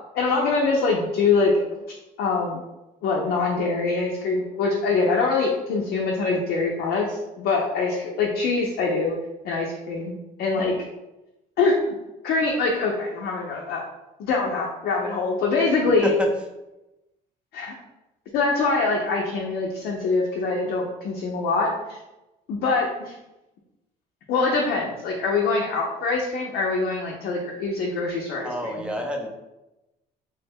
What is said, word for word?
And I'm not gonna just like do like um what non-dairy ice cream, which again I don't really consume a ton of dairy products, but ice cream like cheese I do and ice cream and like cream like okay, I'm not gonna go that down that rabbit hole, but basically so that's why like I can be like sensitive because I don't consume a lot. But well, it depends. Like, are we going out for ice cream or are we going like to the gr- you said grocery store ice Oh cream? yeah, I hadn't